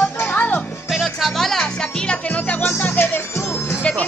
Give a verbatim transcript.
Otro lado. Pero chavala, Shakira, que no te aguantas eres tú. Que